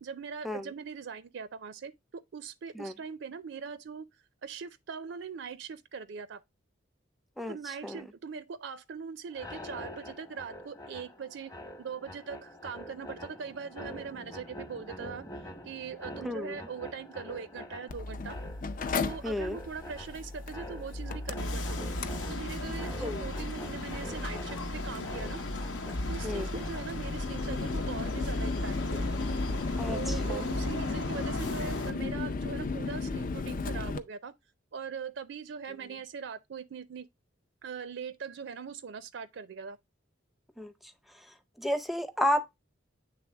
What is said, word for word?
जब मेरा हाँ, जब मैंने रिज़ाइन किया था वहाँ से, तो उस पे हाँ, उस टाइम पे ना मेरा जो अ, शिफ्ट था उन्होंने नाइट शिफ्ट कर दिया था। तो नाइट अच्छा। शिफ्ट तो मेरे को आफ्टरनून से लेके चार बजे तक, रात को एक बजे, दो बजे तक काम करना पड़ता था। कई बार जो है मेरा मैनेजर ये भी बोल देता था कि अ, तुम जो है हुँ, ओवरटाइम कर लो एक घंटा या दो घंटा। तो अगर हुँ, वो थोड़ा प्रेशराइज़ करते थे तो वो चीज़ भी करनी पड़ती थी। तो धीरे-धीरे जब हुँ, दो तीन महीने मैंने ऐसे नाइट शिफ्ट पे काम किया ना, तो उस चीज़ हुँ, ने जो है ना मेरे स्लीप साइकिल को और भी ज़्यादा इम्पैक्ट किया। तो अच्छा। अ, उसी रीज़न की वज़ह से जो है मेरा जो है ना पूरा स्लीप रूटीन खराब हो गया था। और तभी जो है मैंने हुँ, ऐसे रात को इतनी-इतनी अ, लेट तक जो है ना वो सोना स्टार्ट कर दिया था। अच्छा। जैसे आप